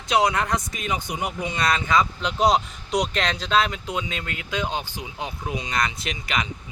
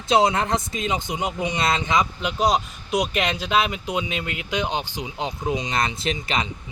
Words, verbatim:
จอนะทัชสกรีนออกศูนย์ออกโรงงานครับแล้วก็ตัวแกนจะได้เป็นตัว Navigator ออกศูนย์ออกโรงงานเช่นกัน